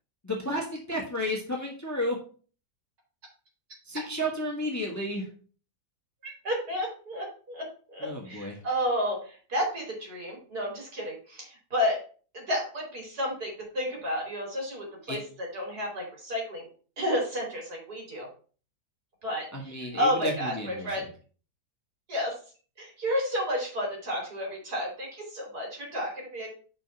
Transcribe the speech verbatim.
The plastic death ray is coming through. Seek shelter immediately. Oh boy. Oh, that'd be the dream. No, I'm just kidding. But that would be something to think about, you know, especially with the It, places that don't have like recycling centers like we do. But I mean, it oh would my definitely gosh, be my friend, interesting. yes. You're so much fun to talk to every time. Thank you so much for talking to me.